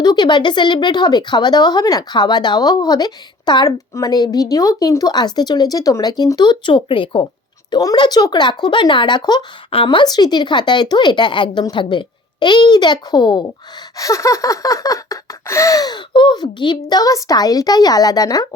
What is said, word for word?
শুধু কি birthday celebrate হবে, খাওয়া দাওয়া হবে না, খাওয়া দাওয়াও হবে, তার মানে ভিডিও কিন্তু আসতে চলেছে। তোমরা কিন্তু চোখ রেখো, তোমরা চোখ রাখো বা না রাখো, আমার স্মৃতির খাতায় তো এটা একদম থাকবে। এই দেখো উফ, গিফট দেওয়া স্টাইলটাই আলাদা না।